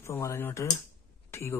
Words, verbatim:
तो हमारा इन्वर्टर ठीक हो